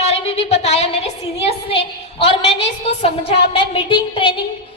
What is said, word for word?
बारे में भी बताया मेरे सीनियर्स ने और मैंने इसको समझा। मैं मीटिंग ट्रेनिंग